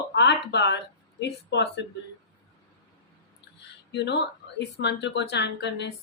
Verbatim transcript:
आठ बार if possible you know इस मंत्र को चैंट करने